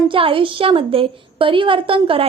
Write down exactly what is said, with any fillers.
आयुष्यामध्ये परिवर्तन करायचं